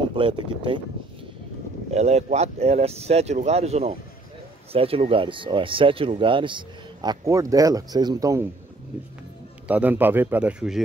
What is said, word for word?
completa que tem. Ela é quatro, ela é sete lugares ou não? Sete lugares, ó, sete lugares. A cor dela, que vocês não estão, tá dando para ver para dar sujeira.